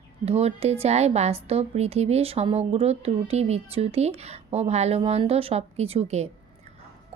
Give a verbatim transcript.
ধরতে চাই বাস্তব পৃথিবীর সমগ্র ত্রুটি বিচ্যুতি ও ভালো মন্দ সব কিছুকে।